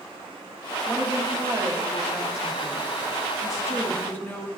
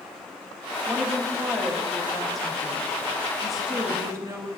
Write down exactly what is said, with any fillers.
What have been hard about that temple? It's true, there's no